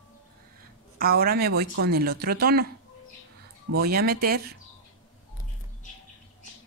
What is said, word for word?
Ahora me voy con el otro tono. Voy a meter